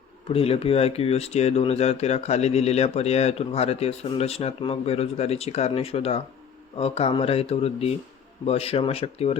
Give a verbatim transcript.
पुढील P Y Q S T I दोन हजार तेरा खाली दिलेल्या पर्यायातून भारतीय संरचनात्मक बेरोजगारीची कारणे शोधा. अ. कामरहित वृद्धी. ब. श्रमशक्तीवर